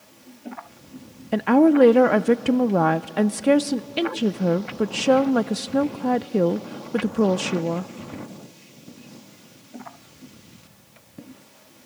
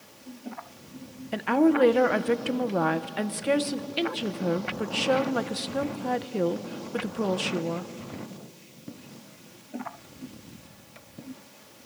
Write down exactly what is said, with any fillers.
An hour later our victim arrived, and scarce an inch of her but shone like a snow-clad hill with the pearls she wore.